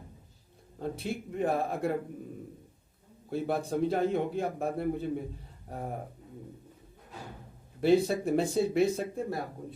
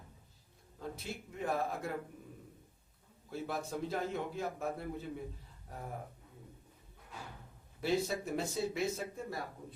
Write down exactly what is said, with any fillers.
ठीक, अगर कोई बात समझ आई होगी आप बाद में मुझे भेज सकते, मैसेज भेज सकते, मैं आपको